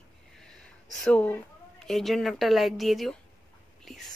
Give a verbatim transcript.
So এর জন্য একটা লাইক দিয়ে দিও প্লিজ।